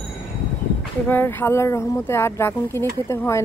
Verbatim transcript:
এবার আল্লাহর রহমতে আর ড্রাগন কিনে খেতে হয়